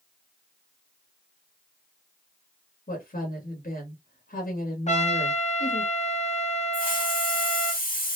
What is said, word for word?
What fun it had been, having an admirer, even